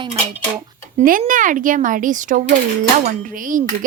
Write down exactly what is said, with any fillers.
Time ಆಯಿತು. ನಿನ್ನೆ ಅಡುಗೆ ಮಾಡಿ ಸ್ಟವ್ ಎಲ್ಲ ಒಂದು ರೇಂಜ್ಗೆ